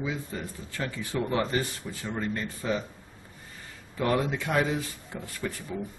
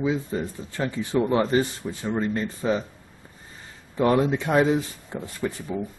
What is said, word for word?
with. There's the chunky sort like this, which are really meant for dial indicators. Got a switchable